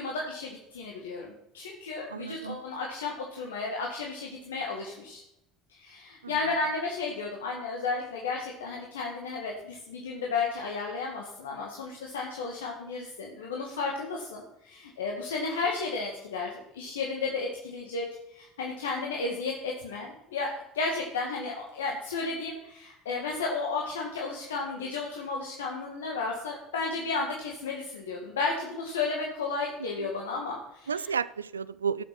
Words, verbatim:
uyumadan işe gittiğini biliyorum. Çünkü vücut onun akşam oturmaya ve akşam işe gitmeye alışmış. Yani ben anneme şey diyordum, anne özellikle gerçekten hani kendini evet biz bir günde belki ayarlayamazsın ama sonuçta sen çalışan birisin ve bunun farkındasın. Ee, bu seni her şeyden etkiler, iş yerinde de etkileyecek. Hani kendine eziyet etme. Ya gerçekten hani yani söylediğim e, mesela o akşamki alışkanlığın, gece oturma alışkanlığın ne varsa bence bir anda kesmelisin diyordum. Belki bunu söylemek kolay geliyor bana ama. Nasıl yaklaşıyordu bu